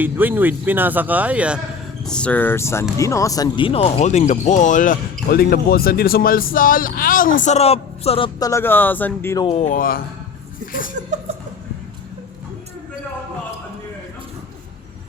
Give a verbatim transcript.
Dwayne Wade pinasakay. Sir Sandino, Sandino holding the ball, holding the ball, Sandino sumalsal. Ang sarap, sarap talaga Sandino.